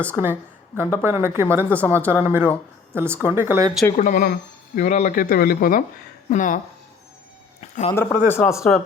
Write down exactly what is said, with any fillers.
చేసుకుని గంట పైన నొక్కి మరింత సమాచారాన్ని మీరు తెలుసుకోండి. ఇక లేట్ చేయకుండా మనం వివరాలకైతే వెళ్ళిపోదాం. మన ఆంధ్రప్రదేశ్ రాష్ట్ర